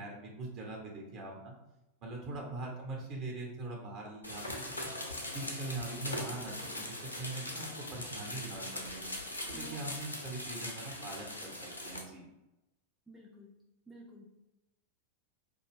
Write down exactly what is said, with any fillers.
यार भी उस जगह पे देखिए आप ना मतलब थोड़ा बाहर कमर्शियल एरिया से थोड़ा बाहर यहाँ पे फिजिकल यहाँ पे आ ना सके, जिससे कहीं न कहीं आपको परेशानी ना पड़े। तो देखिए आप इन सभी चीज़ों का ना पालन कर सकते हैं। जी। बिल्कुल, बिल्कुल।